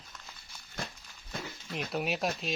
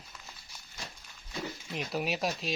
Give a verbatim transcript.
นี่ตรงนี้ก็ที